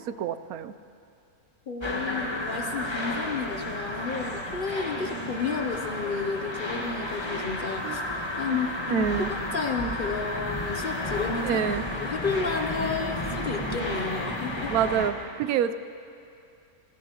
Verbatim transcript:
있을 것 같아요. 오, 말씀 감사합니다. 제가 플레이를 계속 고민하고 있었는데 얘기 들으면서 진짜 한 호박자형 그런 수업 들으면서 네. 해볼만 할 수도 있겠네요. 맞아요. 그게 요즘